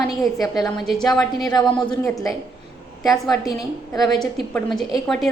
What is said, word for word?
पाणी घ्यायचे आपल्याला, म्हणजे ज्या वाटीने रवा मोजून घेतलाय त्याच वाटीने रव्याच्या तिप्पट म्हणजे एक वाटी